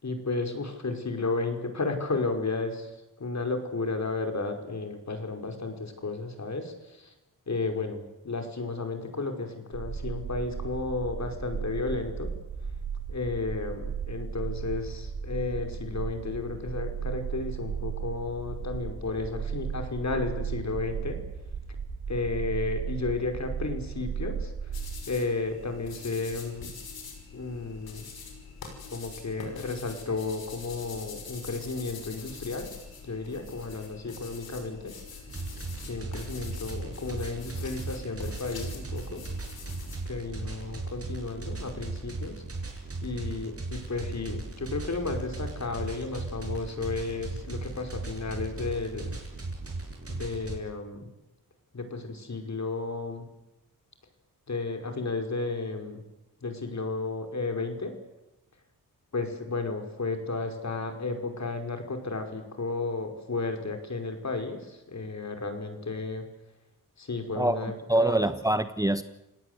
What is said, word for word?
Y pues, uf, el siglo veinte para Colombia es una locura, la verdad. Eh, pasaron bastantes cosas, ¿sabes? Eh, bueno, lastimosamente Colombia siempre ha sido un país como bastante violento. Eh, entonces, eh, el siglo veinte yo creo que se caracterizó un poco también por eso al fin- a finales del siglo veinte. Eh, y yo diría que a principios eh, también se, mm, como que resaltó como un crecimiento industrial, yo diría, como hablando así económicamente, sí, un crecimiento, como una industrialización del país un poco, que vino continuando a principios. Y, y pues sí, yo creo que lo más destacable y lo más famoso es lo que pasó a finales de, de, um, de, pues el siglo, de, a finales de, del siglo eh, veinte. Pues bueno, fue toda esta época de narcotráfico fuerte aquí en el país. Eh, realmente sí, fue una Todo, todo lo de época. las FARC y eso.